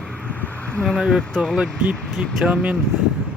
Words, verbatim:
mana o'rtoqlar gip gip kamin